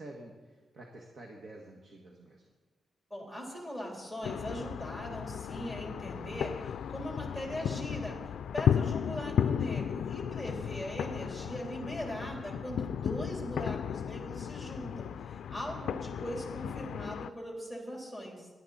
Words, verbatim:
servem para testar ideias antigas mesmo? Bom, as simulações ajudaram sim a entender como a matéria gira perto de um buraco negro e prever a energia liberada quando dois buracos negros se juntam, algo depois confirmado por observações.